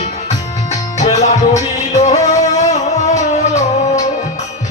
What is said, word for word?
বেলা ডুবিল